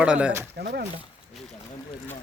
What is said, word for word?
കിണറുണ്ടോ?